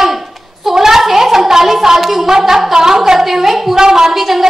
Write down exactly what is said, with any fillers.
सोलह से सैतालीस साल की उम्र तक काम करते हुए पूरा मानवी जंगल